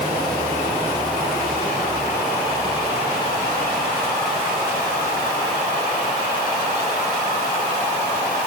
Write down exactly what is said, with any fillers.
(no speech)